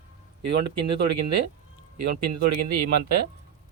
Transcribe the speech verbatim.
ఇదిగోండి పిండి తొడిగింది, ఇదిగోండి పిండి తొడిగింది ఈ మంతే.